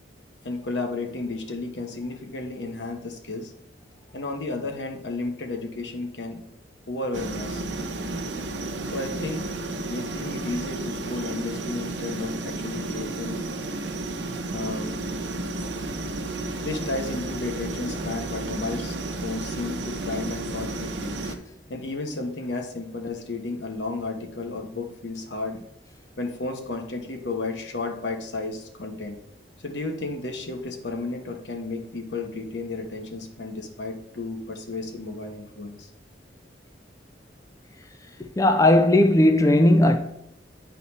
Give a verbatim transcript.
and collaborating digitally can significantly enhance the skills. And on the other hand, a limited education can overwhelm us. So I think making it easier to explore industry and experiment actually creates a um, this ties into the attention span what mobile phones seem to fragment for. And even something as simple as reading a long article or book feels hard when phones constantly provide short bite-sized content. So do you think this shift is permanent or can make people retain their attention span despite too persuasive mobile influence? Yeah, I believe retraining